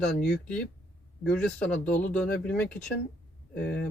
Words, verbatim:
yükleyip Gürcistan'a dolu dönebilmek için e,